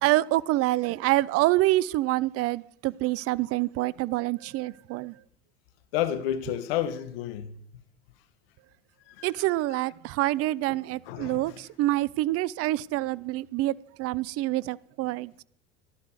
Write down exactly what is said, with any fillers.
Oh, ukulele. I've always wanted to play something portable and cheerful. That's a great choice. How is it going? It's a lot harder than it looks. My fingers are still a bli- bit clumsy with the chords.